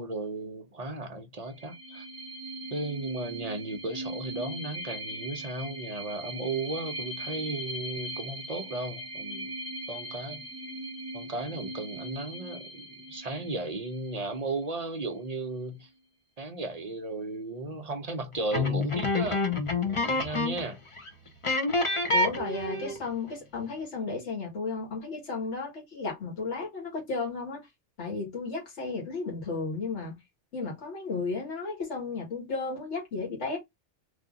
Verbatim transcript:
rồi khóa lại cho chắc. Cái nhưng mà nhà nhiều cửa sổ thì đón nắng càng nhiều nữa sao? Nhà bà âm u quá, tôi thấy cũng không tốt đâu. Con cái con cái nó cũng cần ánh nắng á. Sáng dậy nhà âm u quá, ví dụ như sáng dậy rồi không thấy mặt trời ngủ tiếp á. Nha nha. Ủa rồi cái sân cái ông thấy cái sân để xe nhà tôi không? Ông thấy cái sân đó, cái cái gạch mà tôi lát đó nó có trơn không á? Tại vì tôi dắt xe thì tôi thấy bình thường, nhưng mà nhưng mà có mấy người á nói cái sân nhà tôi trơn quá, dắt gì để bị tét.